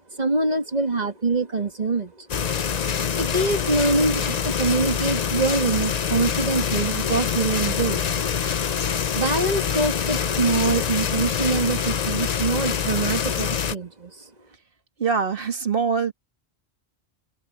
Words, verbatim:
someone else will happily consume it. It is learning to communicate your limits confidently with what you enjoy. Balance works with small, intentional decisions, not dramatic life changes. Yeah, small